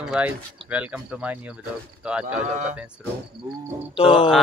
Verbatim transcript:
Guys welcome to my new vlog. तो आज का व्लॉग करते हैं शुरू। तो, तो